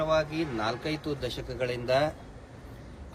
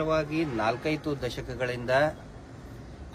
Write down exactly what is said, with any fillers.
ನಾಲ್ಕೈದು ದಶಕಗಳಿಂದ